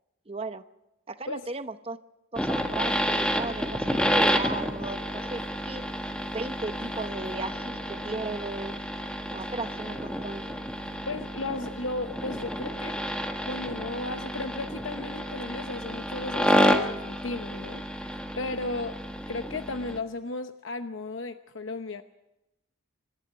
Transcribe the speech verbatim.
Y bueno, acá no Pues tenemos todas cosas raras porque cada que pasa como, no sé, veinte tipos de ajís que tienen. Nosotros hacemos un montón. Pues los, lo, pues yo creo que cuando uno hace, por ejemplo, aquí también en Colombia se hace mucho las arepas argentinas, ¿no? Pero creo que también lo hacemos al modo de Colombia.